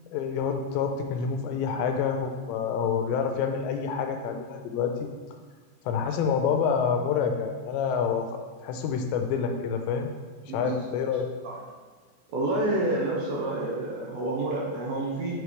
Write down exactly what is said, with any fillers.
يقعد تقعد تكلمه في أي حاجة، هو هو بيعرف يعمل أي حاجة تعملها دلوقتي. فأنا حاسس الموضوع بقى مرعب، يعني أنا هو تحسه بيستبدلك كده، فاهم؟ مش عارف إنت إيه رأيك؟ والله نفس الرأي. هو مرعب، يعني هو مفيد